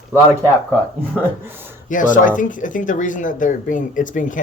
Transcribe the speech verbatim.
A lot of cap cut. yeah, but, so uh, I think I think the reason that they're being it's being canceled